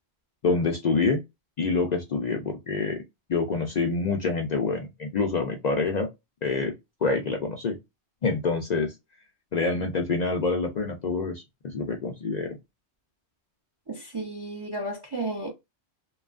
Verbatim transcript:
donde estudié y lo que estudié, porque yo conocí mucha gente buena, incluso a mi pareja, eh, fue ahí que la conocí. Entonces, realmente al final vale la pena todo eso, es lo que considero. Sí, digamos que